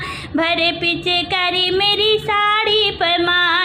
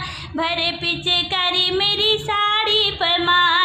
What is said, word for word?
भरे पिचकारी मेरी साड़ी पर मार।